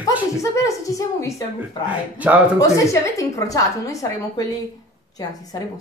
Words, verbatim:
Fateci sapere se ci siamo visti al Good Pride. Ciao a tutti. O se ci avete incrociato, noi saremo quelli... Cioè, anzi, saremo